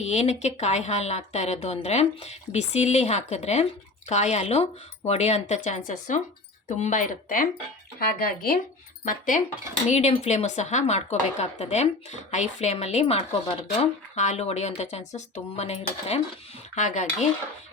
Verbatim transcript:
ಏನಕ್ಕೆ ಕಾಯಿ ಹಾಲನ್ನ ಹಾಕ್ತಾ ಇರೋದು ಅಂದರೆ ಬಿಸಿಲಿ ಹಾಕಿದ್ರೆ ಕಾಯಿ ಹಾಲು ಒಡೆಯೋಂಥ ಚಾನ್ಸಸ್ಸು ತುಂಬ ಇರುತ್ತೆ. ಹಾಗಾಗಿ ಮತ್ತು ಮೀಡಿಯಮ್ ಫ್ಲೇಮು ಸಹ ಮಾಡ್ಕೋಬೇಕಾಗ್ತದೆ, ಹೈ ಫ್ಲೇಮಲ್ಲಿ ಮಾಡ್ಕೋಬಾರ್ದು, ಹಾಲು ಒಡೆಯೋಂಥ ಚಾನ್ಸಸ್ ತುಂಬಾ ಇರುತ್ತೆ. ಹಾಗಾಗಿ